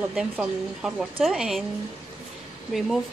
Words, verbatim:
of them from hot water and remove